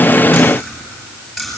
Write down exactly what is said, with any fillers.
(no speech)